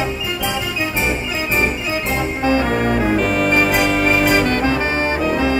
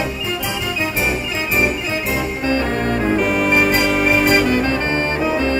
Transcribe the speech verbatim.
(no speech)